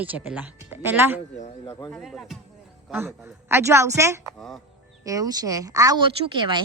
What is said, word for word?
છે પેલા પેલા આ જો આવશે એવું છે આ ઓછું કહેવાય